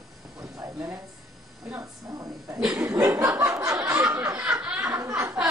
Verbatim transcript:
forty-five minutes. We don't smell anything.